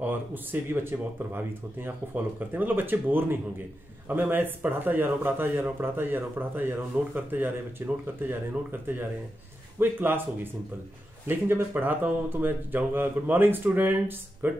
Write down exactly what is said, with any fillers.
और उससे भी बच्चे बहुत प्रभावित होते हैं, आपको फॉलो करते हैं, मतलब बच्चे बोर नहीं होंगे। अब मैं मैथ्स पढ़ाता जा रहा हूँ पढ़ाता जा रहा हूँ पढ़ाता जा रहा हूँ पढ़ाता जा रहा हूँ नोट करते जा रहे हैं बच्चे, नोट करते जा रहे हैं नोट करते जा रहे हैं, वो एक क्लास होगी सिंपल। लेकिन जब मैं पढ़ाता हूँ तो मैं जाऊँगा गुड मॉर्निंग स्टूडेंट्स, गुड